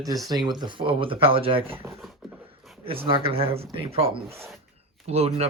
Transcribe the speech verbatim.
This thing with the with the pallet jack, it's not gonna have any problems loading up.